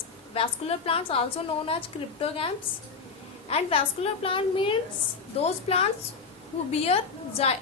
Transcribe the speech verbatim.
vascular plants also known as cryptogams. And vascular plant means those plants who bear